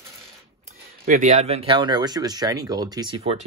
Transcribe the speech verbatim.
We have the advent calendar. I wish it was shiny gold, T C fourteen.